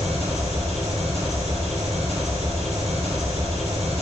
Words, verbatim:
(no speech)